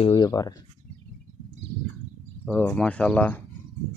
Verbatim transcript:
huye par oh masyaallah